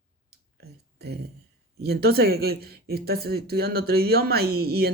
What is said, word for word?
Este, y entonces que estás estudiando otro idioma y, y